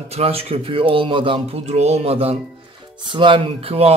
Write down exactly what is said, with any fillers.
Tıraş köpüğü olmadan, pudra olmadan slime'ın kıvamı